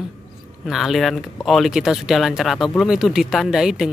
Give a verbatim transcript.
Nah, aliran oli kita sudah lancar atau belum itu ditandai dengan